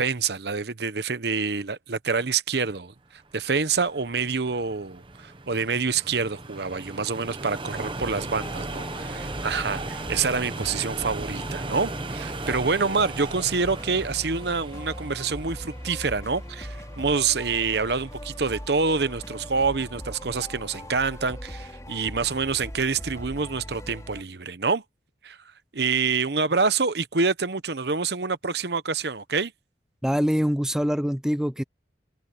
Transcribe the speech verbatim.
defensa, la de, de- de- de la- lateral izquierdo, defensa o medio o de medio izquierdo jugaba yo, más o menos para correr por las bandas, ¿no? Ajá, esa era mi posición favorita, ¿no? Pero bueno, Mar, yo considero que ha sido una, una conversación muy fructífera, ¿no? Hemos eh, hablado un poquito de todo, de nuestros hobbies, nuestras cosas que nos encantan y más o menos en qué distribuimos nuestro tiempo libre, ¿no? Eh, un abrazo y cuídate mucho. Nos vemos en una próxima ocasión, ¿ok? Dale, un gusto hablar contigo. Que